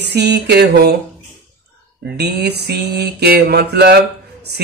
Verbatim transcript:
सी के हो, D C के मतलब